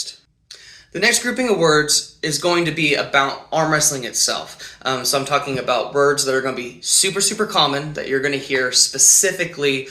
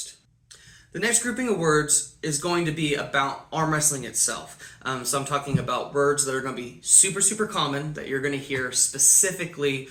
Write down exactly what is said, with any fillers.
The next grouping of words is going to be about arm wrestling itself. Um, so I'm talking about words that are going to be super, super common that you're going to hear specifically